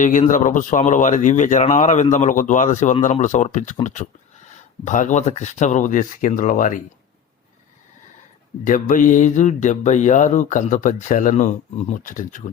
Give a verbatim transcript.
యోగేంద్ర ప్రభుస్వాముల వారి దివ్య చరణార విందములకు ద్వాదశి వందనములు సమర్పించుకునొచ్చు. భాగవత కృష్ణ ప్రభు దేశికేంద్రుల వారి డెబ్బై ఐదు డెబ్బై ఆరు కంద పద్యాలను ముచ్చటించుకుని